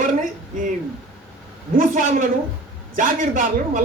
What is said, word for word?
ఈ భూస్వాములను జాగీర్దారులను